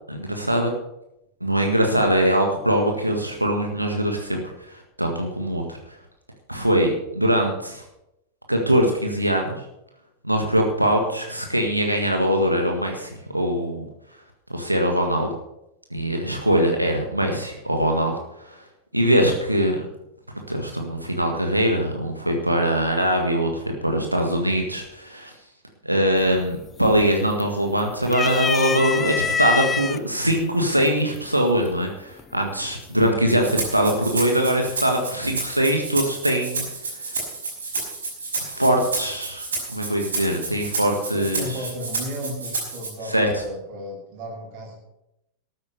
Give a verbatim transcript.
Engraçada, não é engraçada, é algo que prova que eles foram os melhores jogadores de sempre, tanto um como o outro. Que foi, durante catorze, quinze anos, nós preocupávamos que se quem ia ganhar a bola de ouro era o Messi ou, ou se era o Ronaldo. E a escolha era Messi ou Ronaldo. E desde que estão no final de carreira, um foi para a Arábia, o outro foi para os Estados Unidos, uh, para ligas não tão relevantes, agora a bola de ouro é disputada por cinco, seis pessoas, não é? Antes, durante quinze anos, foi disputada por dois, agora é disputada por cinco, seis, todos têm fortes, como é que eu ia dizer, têm fortes... Certo.